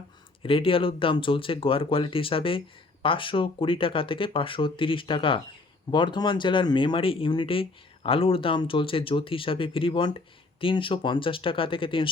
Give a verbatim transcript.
Ready আলুর দাম চলছে গোয়ার কোয়ালিটি হিসাবে পাঁচশো কুড়ি টাকা থেকে পাঁচশো তিরিশ টাকা। বর্ধমান জেলার মেমারি ইউনিটে আলুর দাম চলছে জ্যোতি হিসাবে ফ্রি বন্ড তিনশো পঞ্চাশ টাকা থেকে তিনশো